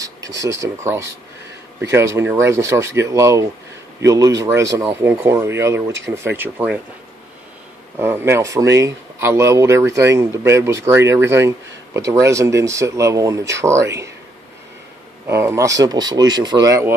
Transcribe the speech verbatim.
consistent across, because when your resin starts to get low, you'll lose resin off one corner or the other, which can affect your print. Uh, now for me, I leveled everything. The bed was great, everything, but the resin didn't sit level in the tray. Uh, my simple solution for that was